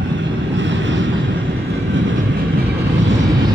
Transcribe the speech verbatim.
(no speech)